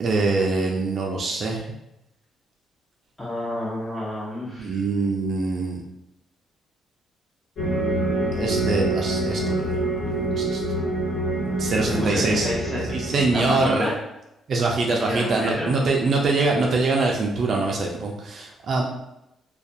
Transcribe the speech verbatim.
Eh, non lo sé. Am, Mm, es de... Es esto, ¿no? Es esto. cero setenta y seis. Sí, señor. Es bajita, es Bien, bajita. No, bien. no te, no te llega, no te llegan a la cintura una mesa de ping pong. Ah,